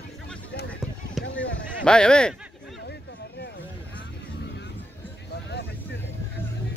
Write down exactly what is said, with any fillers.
Vaya, ve.